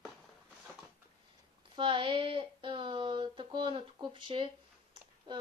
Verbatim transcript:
Това е а, такова надкупче.